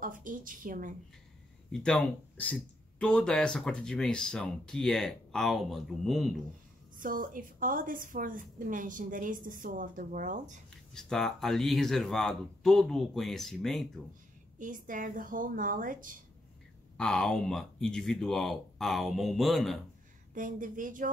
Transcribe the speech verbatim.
of each human. Então, se toda essa quarta dimensão, que é a alma do mundo, so if all this fourth dimension that is the soul of the world, está ali reservado todo o conhecimento, is there the whole knowledge, a alma individual, a alma humana, the individual